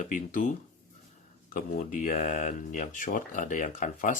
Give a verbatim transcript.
pintu, kemudian yang short ada yang kanvas,